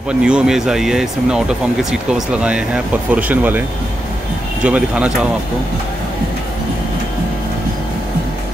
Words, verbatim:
पर new amaze आई है, इसमें हमने ऑटोफॉर्म के सीट कवर्स लगाए हैं परफोरेशन वाले, जो मैं दिखाना चाह रहा हूँ आपको।